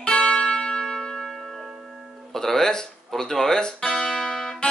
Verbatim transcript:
Otra vez, por última vez.